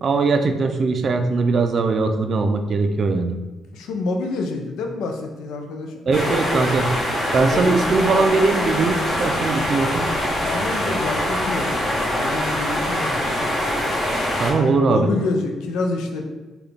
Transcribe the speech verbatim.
Ama gerçekten şu iş hayatında biraz daha böyle atılgan olmak gerekiyor yani. Şu mobilyacıydı değil mi bahsettiğin arkadaşım? Evet evet kanka. Ben sana ismini falan vereyim. Bildiğiniz istersen düşünüyorsun. Tamam olur abi. Mobilyacı, kiraz işleri.